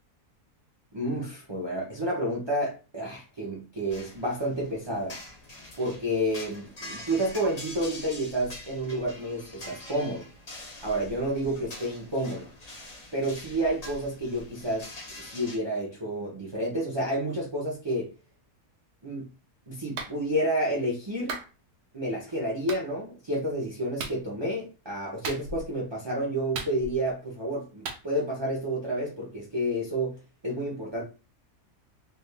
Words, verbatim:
Uf, muy buena. Es una pregunta ah, que, que es bastante pesada, porque tú estás jovencito ahorita y estás en un lugar muy, estás cómodo. Ahora, yo no digo que esté incómodo, pero sí hay cosas que yo quizás sí hubiera hecho diferentes. O sea, hay muchas cosas que mm, si pudiera elegir, me las quedaría, ¿no? Ciertas decisiones que tomé uh, o ciertas cosas que me pasaron, yo pediría, por favor, puede pasar esto otra vez porque es que eso es muy importante.